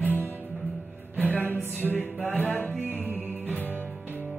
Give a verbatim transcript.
canciones para ti.